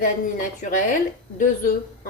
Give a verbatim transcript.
vanille naturelle, deux œufs.